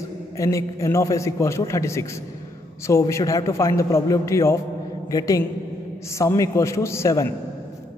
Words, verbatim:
n, n of s equals to thirty-six. So we should have to find the probability of getting sum equals to seven.